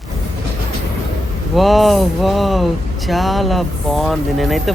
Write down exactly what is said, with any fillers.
Wow wow చాలా బాగుంది. నేనైతే